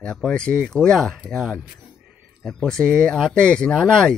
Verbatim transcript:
Ayan po si kuya. Ayan. Ayan po si ate, si nanay.